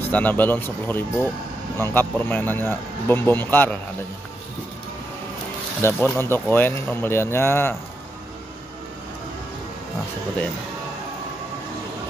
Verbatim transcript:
Istana Balon sepuluh ribu, lengkap permainannya, bom-bom kar adanya. Adapun untuk koin pembeliannya nah seperti ini.